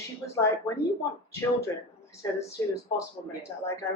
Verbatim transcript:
She was like, when do you want children? And I said, as soon as possible, Nita. Like, I